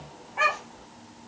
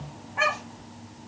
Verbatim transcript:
(no speech)